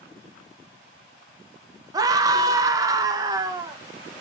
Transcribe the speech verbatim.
Ah!